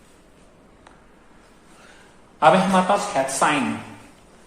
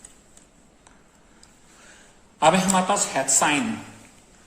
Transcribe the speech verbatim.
Abe hamatas het sign.